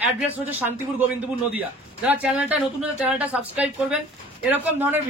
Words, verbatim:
Address হচ্ছে শান্তিপুর গোবিন্দপুর নদিয়া। যারা চ্যানেলটা নতুন চ্যানেলটা সাবস্ক্রাইব করবেন, এরকম ধরনের